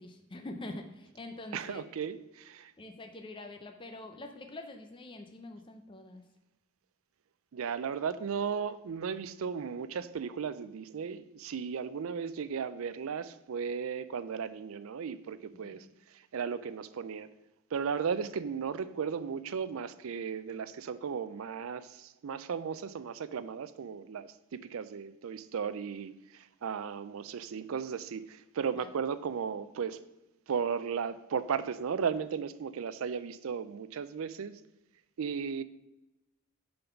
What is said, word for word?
Ok. Entonces, esa quiero ir a verla, pero las películas de Disney en sí me gustan todas. Ya, la verdad no, no he visto muchas películas de Disney. Si alguna vez llegué a verlas fue cuando era niño, ¿no? Y porque pues era lo que nos ponía. Pero la verdad es que no recuerdo mucho más que de las que son como más, más famosas o más aclamadas, como las típicas de Toy Story, ah, Monsters inc, cosas así. Pero me Ya. acuerdo como pues por la, por partes, ¿no? Realmente no es como que las haya visto muchas veces.